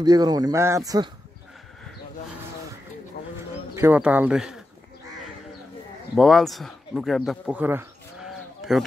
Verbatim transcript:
बिहे गरौँ भने मार्छ फेवा ताल्दै बवाल छ लुक एट द पोखरा